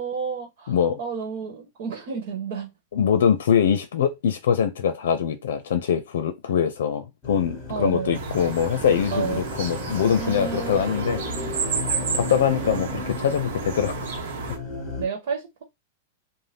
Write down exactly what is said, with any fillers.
어. 뭐 어 너무 공감이 된다. 모든 부의 이십 퍼 이십 퍼센트가 다 가지고 있다. 전체 부 부에서 돈 그런 것도 어. 있고 뭐 회사 일도 그렇고 뭐 모든 분야가 그렇다고 하는데 답답하니까 뭐 그렇게 찾아보게 되더라고요. 내가 팔십 퍼